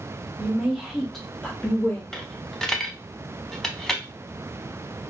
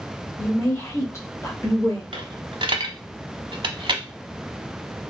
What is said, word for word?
You may hate that blue wing.